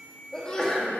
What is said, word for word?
(no speech)